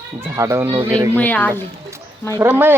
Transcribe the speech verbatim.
झाडावरून वगैरे आले खरं